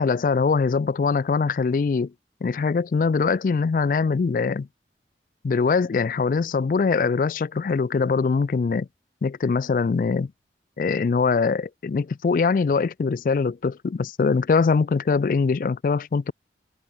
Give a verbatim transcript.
لا سهل، هو هيظبط، وانا كمان هخليه. يعني في حاجات في دماغي دلوقتي ان احنا نعمل آه، برواز يعني حوالين السبوره، هيبقى برواز شكله حلو كده برضو. ممكن آه، نكتب مثلا آه، آه، ان هو نكتب فوق يعني اللي هو اكتب رساله للطفل، بس نكتبها مثلا، ممكن نكتبها بالانجلش او نكتبها في فونت